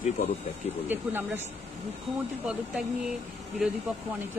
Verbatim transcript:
পদত্যাগ কি বলবেন? দেখুন, আমরা মুখ্যমন্ত্রীর পদত্যাগ নিয়ে বিরোধী পক্ষ অনেকে